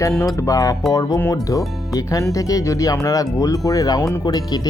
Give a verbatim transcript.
pattern note বা পর্ব মধ্য এখান থেকে যদি আপনারা গোল করে রাউন্ড করে কেটে